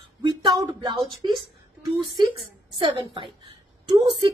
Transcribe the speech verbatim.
without blouse piece two six seven five. two six